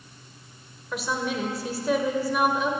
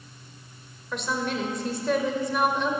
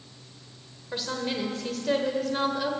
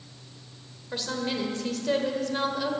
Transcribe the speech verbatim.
For some minutes he stood with his mouth open.